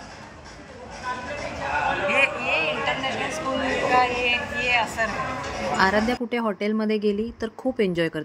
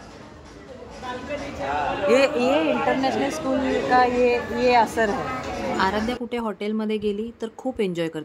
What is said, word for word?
ये ये international school का ये ये असर है. आराध्या कुठे हॉटेलमध्ये गेली तर खूप एन्जॉय करते.